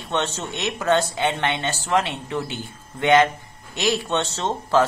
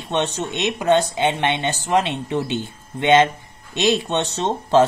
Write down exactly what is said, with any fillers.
equals to a plus n minus one into d, where a equals to